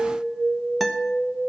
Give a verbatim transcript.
(no speech)